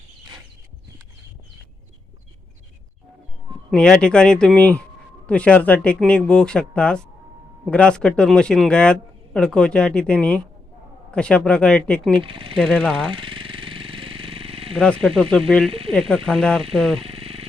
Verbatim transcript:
या ठिकाणी तुम्ही तुषारचा टेक्निक बघू शकतास. ग्रास कटर मशीन गळ्यात अडकवच्यासाठी त्यांनी कशा प्रकारे टेक्निक केलेला हा. ग्रास कटरचं बेल्ट एका खांद्यावर तर